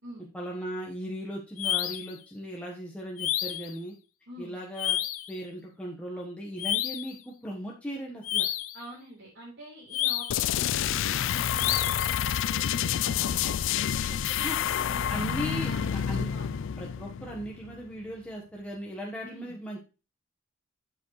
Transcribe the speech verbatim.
ఈ హ్మ్. పలానా ఈ రీలొచ్చింది, ఆ రీలొచ్చింది, ఇలా చేశారని చెప్తారు గానీ, హ్మ్. ఇలాగా పేరెంటల్ కంట్రోల్ ఉంది. ఇలాంటియన్నీ ఎక్కువ ప్రమోట్ చేయరండి అసల. అవునండి. అంటే ఈ ఆప్షన్స్ అన్నీ అన్ ఆ! ప్రతి ఒక్కరు అన్నిట్లి మీద వీడియోలు చేస్తారు గానీ, ఇలాంటి ఆటిల మీద హ్మ్. మం